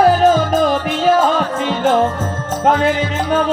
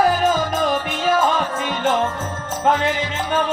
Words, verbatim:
নবী আসিল কামের দিন